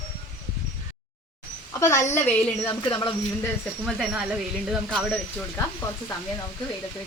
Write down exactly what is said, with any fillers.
അപ്പോൾ നല്ല വെയിലുണ്ട്, നമുക്ക് നമ്മുടെ വീടിൻ്റെ സ്റ്റെപ്പുമ്പോൾ തന്നെ നല്ല വെയിലുണ്ട്, നമുക്ക് അവിടെ വെച്ച് കൊടുക്കാം. കുറച്ച് സമയം നമുക്ക് വെയിലത്ത്